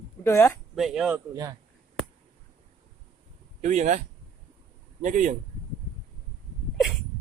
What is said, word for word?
Betul ya? Baik ya, aku ya. Kêu gì vậy? Nha kêu gì?